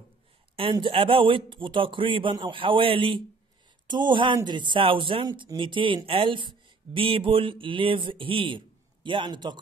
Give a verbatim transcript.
and about وتقريبا أو حوالي two hundred thousand مئتين ألف people live here، يعني تقريبا